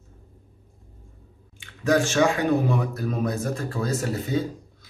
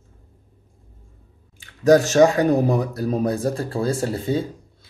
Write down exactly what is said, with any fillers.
ده الشاحن والمميزات الكويسة اللي فيه.